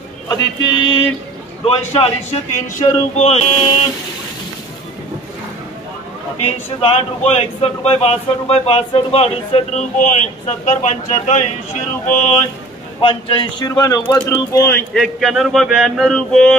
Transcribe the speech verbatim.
अदिती दोनशे अडीचशे तीनशे रुपये तीनशे साठ रुपये एकसठ रुपये बासष्ट रुपये पासष्ट रुपये अडुसष्ट रुपये सत्तर पंच्याहत्तर ऐंशी रुपये पंच्याऐंशी रुपये नव्वद रुपये एक्क्याण्णव रुपये ब्याण्णव रुपये